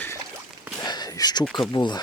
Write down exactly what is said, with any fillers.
І щука була.